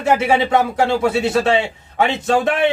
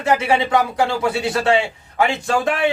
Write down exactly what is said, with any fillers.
त्या ठिकाणी प्रामुख्याने उपस्थित दिसत आहे आणि चौदा